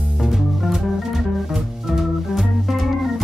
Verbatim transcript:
(no speech)